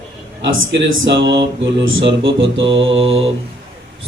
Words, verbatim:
আজকের সওয়াবগুলো সর্বপ্রথম